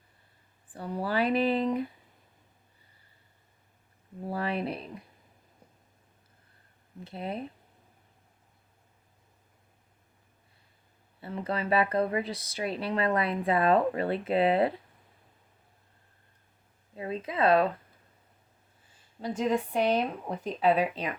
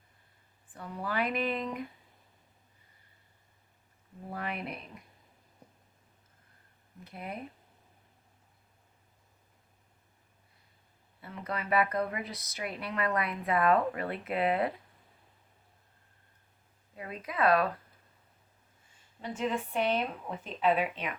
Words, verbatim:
So I'm lining, lining, okay? I'm going back over, just straightening my lines out, really good. There we go. I'm going to do the same with the other ant